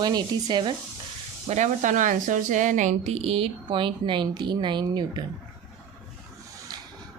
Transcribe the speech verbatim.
Point eighty seven બરાબર. તો આનો આન્સર છે ninety eight point ninety nine newton.